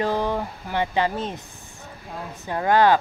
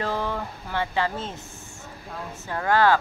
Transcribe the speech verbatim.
Matamis. Ang sarap.